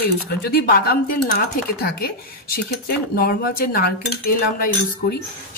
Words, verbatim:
Use করেন। যদি বাদাম তেল না থেকে থাকে সেক্ষেত্রে নর্মাল যে নারকেল তেল আমরা ইউজ করি